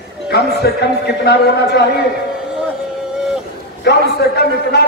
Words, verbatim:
कम से कम कितना रोना चाहिए? कम से कम इतना